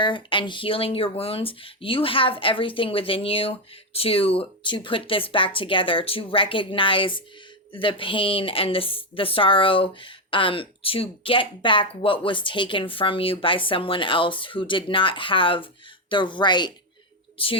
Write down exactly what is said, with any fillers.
and healing your wounds. You have everything within you to to put this back together, to recognize the pain and the, the sorrow, um, to get back what was taken from you by someone else who did not have the right to